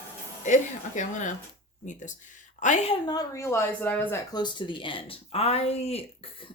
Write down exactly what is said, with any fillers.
it, okay, I'm gonna mute this. I had not realized that I was that close to the end. I